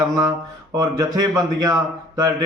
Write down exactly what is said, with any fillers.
करना और जथेबंदियां